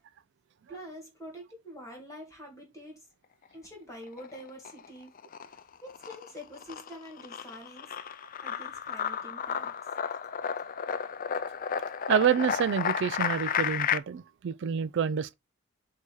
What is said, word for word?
Plus, protecting wildlife habitats ensure biodiversity, which strengthens ecosystem and resilience against climate impacts. Awareness and education are equally important. People need to understand